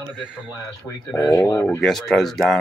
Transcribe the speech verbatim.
Oh, guest president.